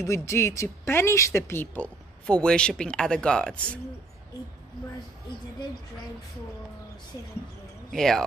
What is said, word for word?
would do to punish the people for worshipping other gods. It, was, it didn't rain for seven years. Yeah.